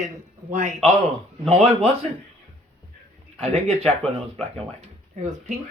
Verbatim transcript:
in white. Oh, no, it wasn't. I didn't get Jack when it was black and white. It was pink.